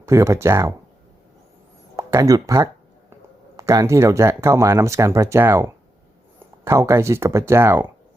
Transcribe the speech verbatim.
เพื่อพระเจ้าการหยุดพักการที่เราจะเข้ามานมัสการพระเจ้าเข้าใกล้ชิดกับพระเจ้า